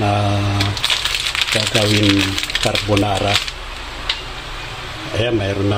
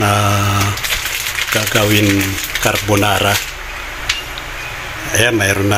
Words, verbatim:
na gagawin carbonara. Ayan, mayroon na